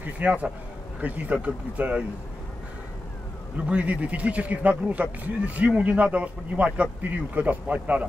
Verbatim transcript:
Стесняться какие-то, как-то, любые виды физических нагрузок. Зиму не надо воспринимать как период, когда спать надо.